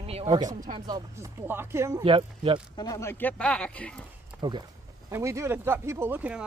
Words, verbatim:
Me, or okay. sometimes I'll just block him. Yep, yep. And I'm like, get back. Okay. And we do it if people look at him.